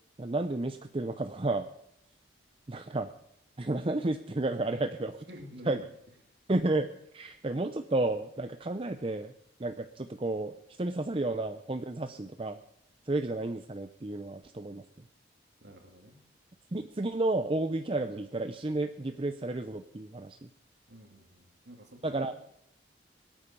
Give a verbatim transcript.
なんで飯食ってるのかとか、なんか、なんで飯食ってるのかあれやけど、なんかなんかもうちょっとなんか考えて、なんかちょっとこう、人に刺さるようなコンテンツ発信とか、そういうわけじゃないんですかねっていうのはちょっと思いますね。なるほどね。次、次の大食いキャラが出てきたら一瞬でリプレイスされるぞっていう話。うん、なんかそだから、